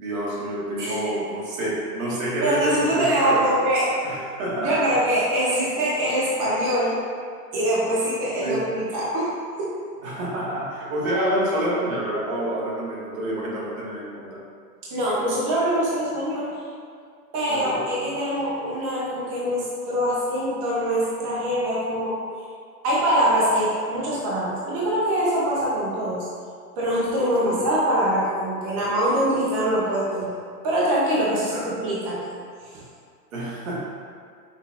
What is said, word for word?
Dios mío, tengo, no sé, no sé qué Pero entonces tú decirte, tenías pero como que yo creo que existe el español y después existe el sí. dominicano. Ustedes hablan solo español, ¿verdad? O hablan también otro idioma que tengo que tener en cuenta. No, nosotros hablamos solo español, pero Ujú. es que tenemos una, como que nuestro acento, nuestra jerga, y como hay palabras que, muchas palabras, yo creo que eso pasa con todos, pero nosotros tenemos demasiadas palabras que como que nada más un dominicano lo puede entender. Pero tranquilo, que eso se te Claro. explica aquí.